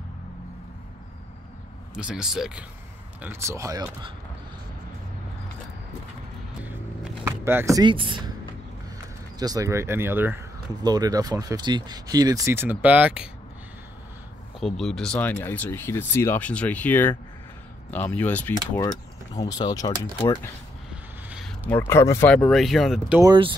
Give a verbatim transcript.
This thing is sick, and it's so high up. Back seats, just like right any other loaded F one fifty. Heated seats in the back. Cool blue design. Yeah, these are heated seat options right here. Um, U S B port, home style charging port. More carbon fiber right here on the doors.